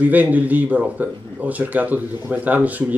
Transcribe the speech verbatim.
Scrivendo il libro ho cercato di documentarmi sugli